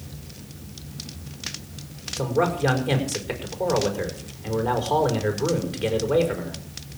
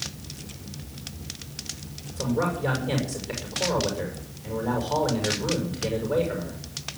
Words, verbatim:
Some rough young imps had picked a quarrel with her, and were now hauling at her broom to get it away from her.